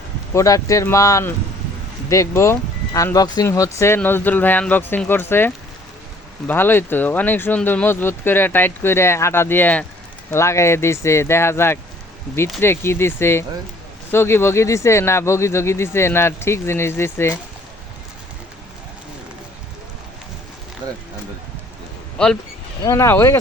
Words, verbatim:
প্রোডাক্টের মান দেখব। আনবক্সিং হচ্ছে, নজরুল ভাই আনবক্সিং করছে। ভালোই তো, অনেক সুন্দর মজবুত করে টাইট করে আটা দিয়ে লাগাই দিছে। দেখা যাক ভিতরে কি দিছে, চগি বগি দিছে না বগি জগি দিছে না ঠিক জিনিস দিছে। অল্প না হয়ে গেছে।